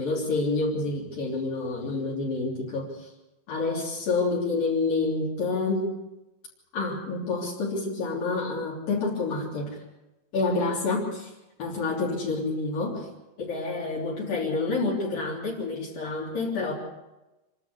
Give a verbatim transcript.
Te lo segno così che non me lo, non me lo dimentico. Adesso mi viene in mente ah, un posto che si chiama eh, Pepa Tomate. È a Gracia, eh, tra l'altro è vicino dove vivo, ed è molto carino. Non è molto grande come ristorante, però